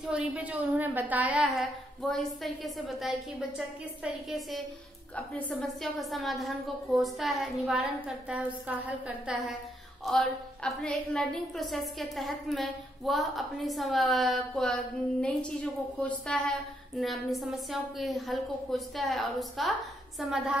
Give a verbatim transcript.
theory पे जो उन्होंने बताया है वो इस तरीके से बताया कि बच्चा किस तरीके से अपनी समस्याओं का समाधान को खोजता है, निवारण करता है, उसका हल करता है और अपने एक लर्निंग प्रोसेस के तहत में वह अपनी नई चीजों को खोजता है, अपनी समस्याओं के हल को खोजता है और उसका समाधान